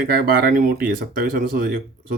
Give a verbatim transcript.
काय बारानी मोठी आहे, सत्तावीस आणि